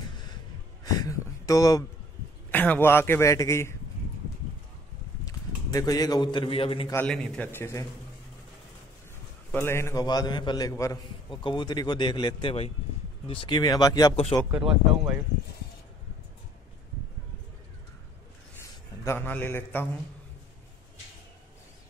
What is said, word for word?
तो वो आके बैठ गई। देखो ये कबूतर भी अभी निकाले नहीं थे अच्छे से, पहले इनको बाद में पहले एक बार वो कबूतरी को देख लेते भाई, जिसकी भी है। बाकी आपको शौक करवाता हूँ भाई, दाना ले लेता हूँ।